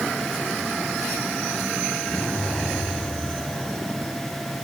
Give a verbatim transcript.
(no speech)